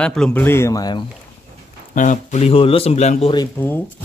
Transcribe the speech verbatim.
Belum beli kemarin. Nah, beli holo sembilan puluh ribu.